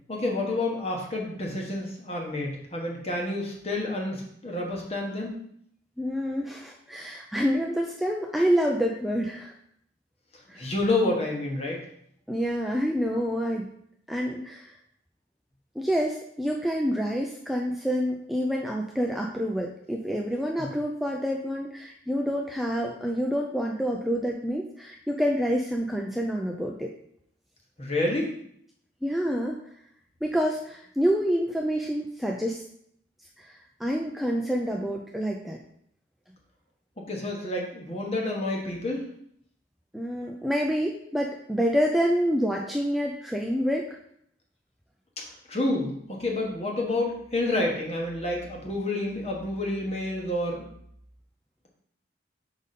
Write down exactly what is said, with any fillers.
Okay, what about after decisions are made? I mean, can you still un- rubber stamp them? Hmm. Understand? I love that word. You know what I mean, right? Yeah, I know. I and yes, you can raise concern even after approval. If everyone approved for that one, you don't have, uh, you don't want to approve. That means you can raise some concern on about it. Really? Yeah, because new information suggests I'm concerned about like that. Okay, so it's like, won't that annoy people? Mm, maybe, but better than watching a train wreck. True. Okay, but what about in writing? I mean, like approval, e- approval emails or